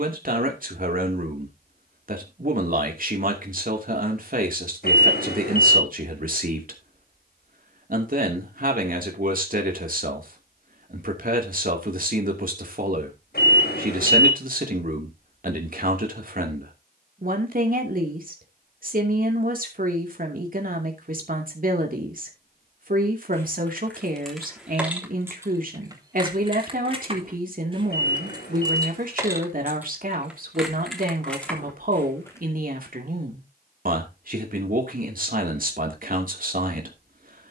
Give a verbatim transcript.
went direct to her own room, that, woman-like, she might consult her own face as to the effect of the insult she had received. And then, having as it were steadied herself, and prepared herself for the scene that was to follow, she descended to the sitting-room and encountered her friend. One thing at least, Simeon was free from economic responsibilities, free from social cares and intrusion. As we left our teepees in the morning, we were never sure that our scalps would not dangle from a pole in the afternoon. She had been walking in silence by the Count's side,